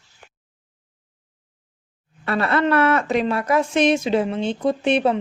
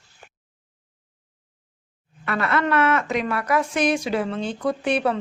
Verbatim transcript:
Anak-anak, terima kasih sudah mengikuti pembelajaran